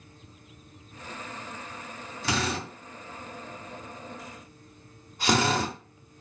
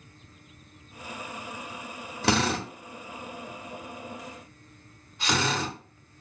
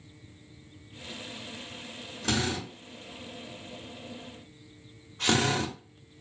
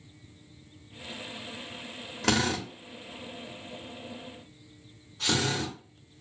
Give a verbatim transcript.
(no speech)